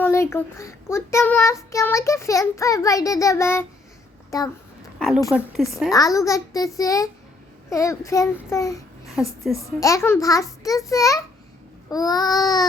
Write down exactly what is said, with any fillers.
আসসালামু কুত্তা মাছকে আমাকে ফ্রেঞ্চ ফ্রাই বাইরে দেবে আলু কাটতেছে আলু কাটতেছে ফ্রেঞ্চ ফ্রাই ভাজতেছে এখন ভাজতেছে ও